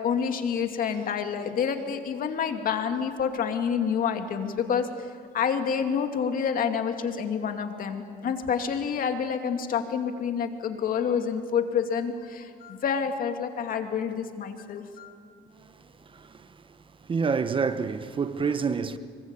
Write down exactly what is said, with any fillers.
only she eats her entire life. They like they even might ban me for trying any new items because I they know truly that I never choose any one of them. And especially I'll be like I'm stuck in between like a girl who is in food prison where I felt like I had built this myself. Yeah, exactly. Food prison is